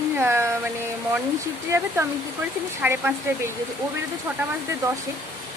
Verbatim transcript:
মানে মর্নিং শিফটে যাবে, তো আমি কী করেছি সাড়ে পাঁচটায় বেরিয়ে গেছি। ও বেরোতে ছটা বাজতে দশে,